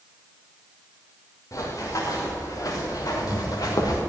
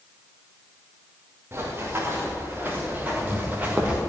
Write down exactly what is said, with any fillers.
(no speech)